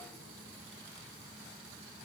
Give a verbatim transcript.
(no speech)